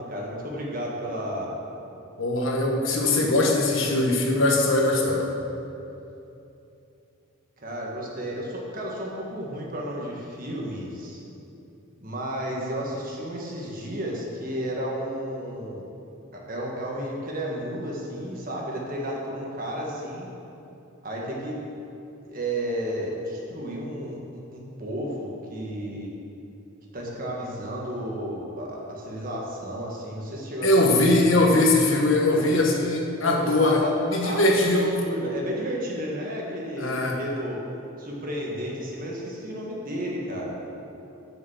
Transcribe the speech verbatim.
Cara, muito obrigado pela. Porra, eu- se você gosta desse estilo de filme, eu acho que você vai gostar. Cara, gostei. Eu sou, cara, eu sou um pouco ruim para nome de filmes, mas eu assisti um esses dias que era um. É um, é um menino que ele é mudo, assim, sabe? Ele é treinado por um cara assim. Aí tem que é, destruir um, um, um povo que, que tá escravizando a, a civilização, assim. Não sei se chegou a Eu assistir. vi, eu vi esse filme, eu vi assim, à toa, me Ah, é bem divertiu. absurdo. É bem divertido. Ele não é aquele É, enredo surpreendente, assim, mas eu esqueci o nome dele, cara.